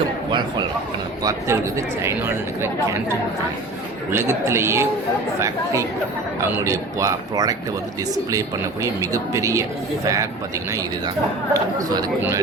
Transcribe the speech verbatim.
வாழ்க்கணும். நான் பார்த்து இருக்குது சைனாவில் இருக்கிற கேன்டன் உலகத்திலேயே ஃபேக்ட்ரி அவங்களுடைய ப்ராடக்டை வந்து டிஸ்பிளே பண்ணக்கூடிய மிகப்பெரிய ஃபேர் பார்த்திங்கன்னா இதுதான். ஸோ அதுக்கு முன்னாடி